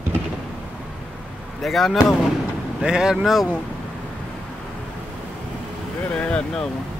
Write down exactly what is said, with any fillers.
They got another one. They had another one. Yeah, they had another one.